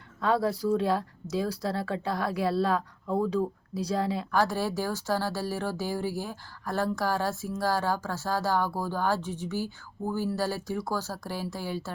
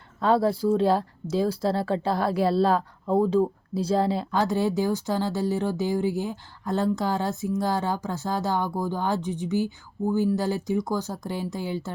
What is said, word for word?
ಆಗ ಸೂರ್ಯ, ದೇವಸ್ಥಾನ ಕಟ್ಟ ಹಾಗೆ ಅಲ್ಲ. ಹೌದು, ನಿಜಾನೇ. ಆದ್ರೆ ದೇವಸ್ಥಾನದಲ್ಲಿರೋ ದೇವ್ರಿಗೆ ಅಲಂಕಾರ, ಸಿಂಗಾರ, ಪ್ರಸಾದ ಆಗೋದು ಆ ಜುಜುಬಿ ಹೂವಿಂದಲೇ ತಿಳ್ಕೊ ಸಕ್ರೆ ಅಂತ ಹೇಳ್ತಾಳೆ.